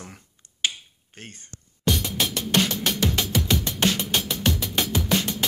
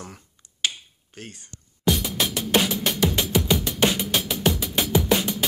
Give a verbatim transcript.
Peace.